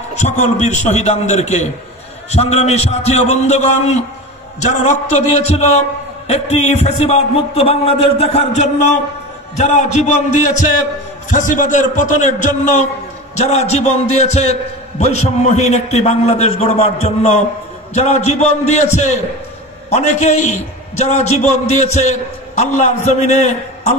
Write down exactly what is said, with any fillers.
সকল বীর শহীদানদেরকে। সংগ্রামী সাথী ও বন্ধুগণ, যারা রক্ত দিয়েছিল একটি ফ্যাসিবাদ মুক্ত বাংলাদেশ দেখার জন্য, যারা জীবন দিয়েছে ফ্যাসিবাদের পতনের জন্য, যারা জীবন দিয়েছে বৈষম্যহীন একটি বাংলাদেশ গড়বার জন্য, যারা জীবন দিয়েছে, অনেকেই যারা জীবন দিয়েছে আল্লাহর জমিনে